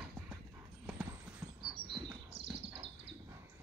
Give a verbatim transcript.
(no speech)